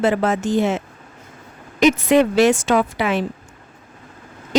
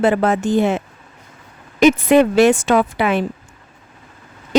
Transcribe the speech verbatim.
बर्बादी है। It's a waste of time.